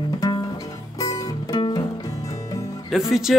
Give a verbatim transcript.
The feature